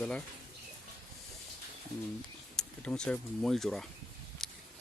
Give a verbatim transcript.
এটা হচ্ছে মইজোড়া